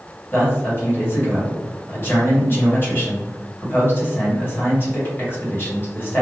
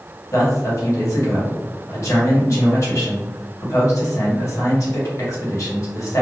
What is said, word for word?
Thus, a few days ago, a German geometrician proposed to send a scientific expedition to the